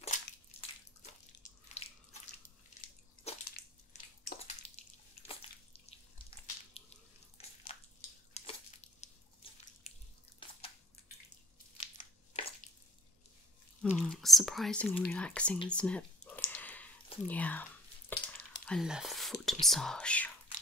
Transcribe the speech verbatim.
Mm, surprisingly relaxing, isn't it? Yeah, I love foot massage.